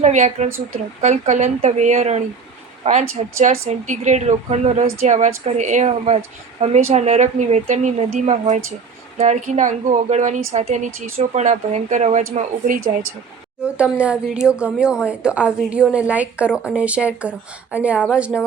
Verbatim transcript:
વ્યાકરણ સૂત્ર કલ કલંત વેયરણી પાંચ હજાર સેન્ટીગ્રેડ લોખંડનો રસ જે અવાજ કરે એ અવાજ હંમેશા નરકની વેતનની નદીમાં હોય છે. નાળખીના અંગો ઓગળવાની સાથેની ચીસો પણ આ ભયંકર અવાજમાં ઓગળી જાય છે. જો તમને આ વિડીયો ગમ્યો હોય તો આ વિડીયોને લાઇક કરો અને શેર કરો અને આવા જ નવા